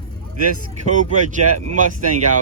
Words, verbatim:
this Cobra Jet Mustang out